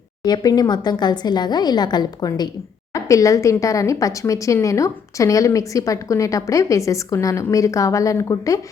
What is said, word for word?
బియ్యపిండి మొత్తం కలిసేలాగా ఇలా కలుపుకోండి. పిల్లలు తింటారని పచ్చిమిర్చిని నేను శనగలు మిక్సీ పట్టుకునేటప్పుడే వేసేసుకున్నాను. మీరు కావాలనుకుంటే